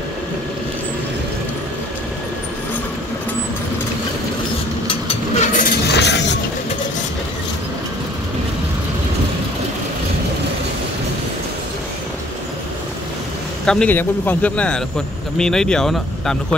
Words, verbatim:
คำนี้ก็ยังไม่มีความคืบหน้าทุกคนมีน้อยเดียวเนาะตามทุกคน